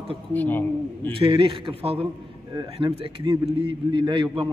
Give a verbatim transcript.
وتاريخك الفاضل، احنا متاكدين باللي باللي لا يظلم